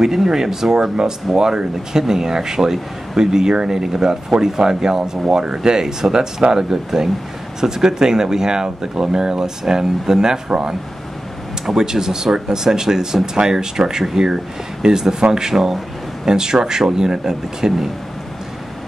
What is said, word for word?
We didn't reabsorb most of the water in the kidney, actually. We'd be urinating about forty-five gallons of water a day, so that's not a good thing. So it's a good thing that we have the glomerulus and the nephron, which is a sort, essentially this entire structure here is the functional and structural unit of the kidney.